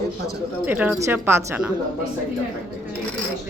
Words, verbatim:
এটা হচ্ছে পাঁচ আনা।